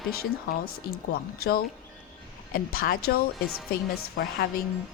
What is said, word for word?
exhibition halls in Guangzhou. And Pazhou is famous for having